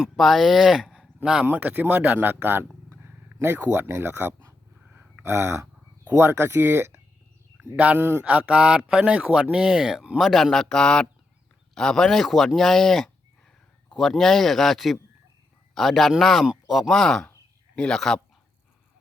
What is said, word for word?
ไปน้ำมันก็สิมาดันอากาศในขวดนี่แหละครับอ่าขวดก็สิดันอากาศภายในขวดนี้มาดันอากาศอ่าภายในขวดใหญ่ขวดใหญ่ก็สิอ่าดันน้ำออกมานี่แหละครับ